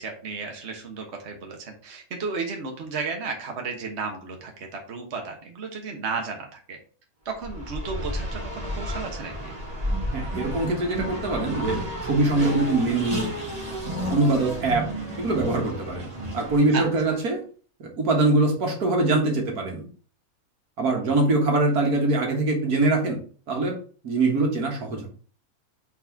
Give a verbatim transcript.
জি, আপনি আসলে সুন্দর কথাই বলেছেন। কিন্তু এই যে নতুন জায়গায় না খাবারের যে নামগুলো থাকে, তারপরে উপাদান এগুলো যদি না জানা থাকে, তখন দ্রুত বোঝার জন্য কোনো কৌশল আছে নাকি? হ্যাঁ, এরকম ক্ষেত্রে যেটা করতে পারেন যে ছবি সংবলিত মেনু, অনুবাদক অ্যাপ এগুলো ব্যবহার করতে পারেন। আর পরিবেশকের আচ্ছা। কাছে আ উপাদানগুলো স্পষ্টভাবে জানতে চেতে পারেন। আবার জনপ্রিয় খাবারের তালিকা যদি আগে থেকে একটু জেনে রাখেন, তাহলে জিনিসগুলো চেনা সহজ হবে।